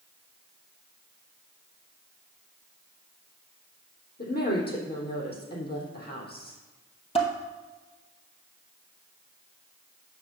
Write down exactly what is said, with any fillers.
But Mary took no notice and left the house.